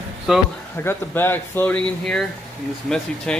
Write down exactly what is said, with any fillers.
So I got the bag floating in here in this messy tank.